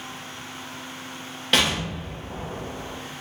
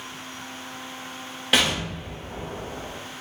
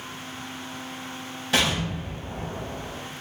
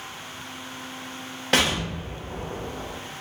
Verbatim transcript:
(no speech)